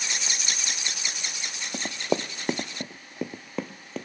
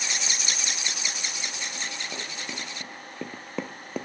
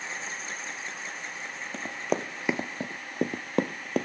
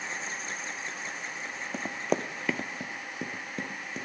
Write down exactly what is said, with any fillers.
(no speech)